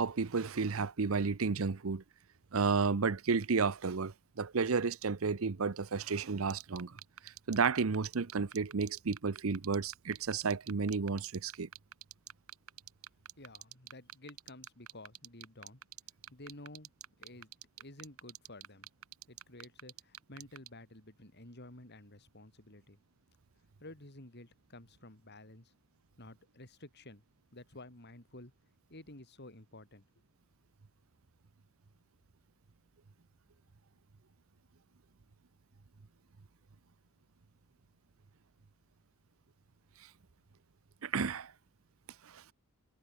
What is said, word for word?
How people feel happy while eating junk food, uh, but guilty afterward. The pleasure is temporary, but the frustration lasts longer. So that emotional conflict makes people feel worse. It's a cycle many wants to escape. Yeah, that guilt comes because deep down they know it isn't good for them. It creates a mental battle between enjoyment and responsibility. Reducing guilt comes from balance, not restriction. That's why mindful eating is so important.